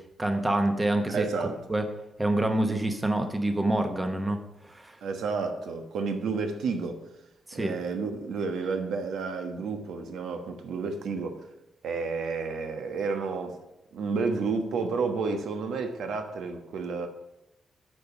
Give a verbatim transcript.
cantante, anche se Esatto, comunque è un gran musicista, no? Ti dico Morgan, no? esatto, con i Blue Vertigo. Sì, Eh, lui, lui aveva il, be- la- il gruppo che si chiamava appunto Blue Vertigo. Eh, erano un bel gruppo, però poi secondo me il carattere, quel